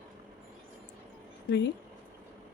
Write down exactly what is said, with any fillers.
Oui.